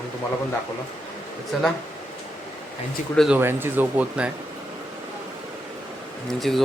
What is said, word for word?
तुम्हाला पण दाखवलं. तर चला, यांची कुठे झोप यांची झोप होत नाही यांची झोप